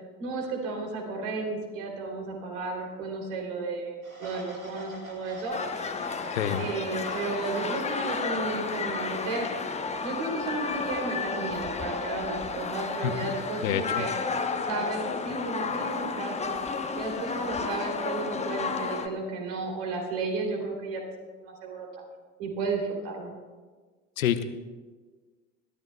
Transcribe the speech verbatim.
No, es que te vamos a correr, ni siquiera te vamos a pagar, pues, no sé, lo de lo de los bonos y todo eso. Sí. Eh, pero después sí ya también me dijo como meter, yo creo que solamente quiere meter dinero para que haga las cosas, pero ya después De como hecho, que sabes, sí, exacto. Ya después como sabes qué es lo que puedes hacer y qué es lo que no, o las leyes, yo creo que ya te sientes más seguro también y puedes disfrutarlo. sí.